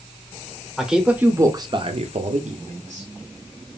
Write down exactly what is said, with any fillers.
I keep a few books by me for the evenings.